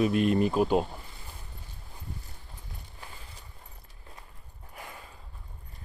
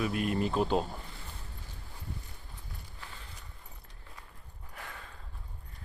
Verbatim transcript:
首みこと